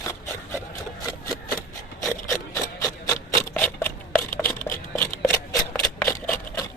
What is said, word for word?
(no speech)